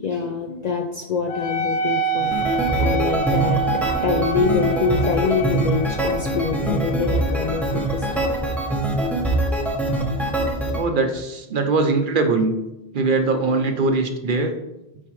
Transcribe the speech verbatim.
Yeah, that's what I'm hoping for. I like that tiny little tiny village in Spain reminded of my own history. Oh, that's that was incredible. We were the only tourists there.